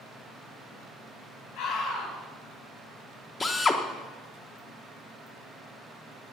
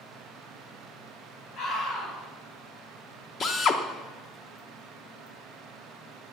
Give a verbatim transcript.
(no speech)